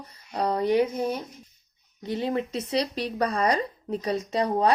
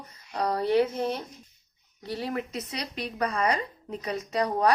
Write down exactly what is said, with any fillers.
ये थे गीली मिट्टी से पीक बाहर निकलता हुआ